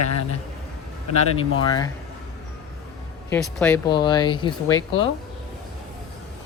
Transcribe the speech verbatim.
but not anymore. Here's Playboy. Here's Wakelow.